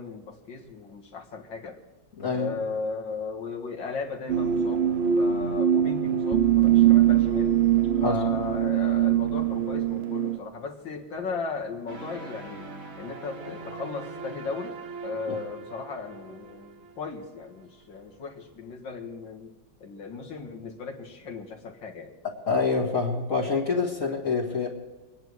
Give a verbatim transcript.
باسكيز ومش احسن حاجه. ايوه آه وقلابه دايما مصاب وبيني مصاب ما فيش كمان باك شمال. آه الموضوع كان كويس من كله بصراحه، بس ابتدى الموضوع يعني ان انت تخلص تاني دوري آه بصراحه يعني كويس، يعني مش مش وحش بالنسبه للموسم، بالنسبه لك مش حلو، مش احسن حاجه يعني. ايوه فاهم، وعشان كده السنه في